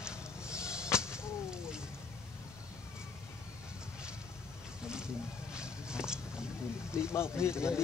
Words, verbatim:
đi bao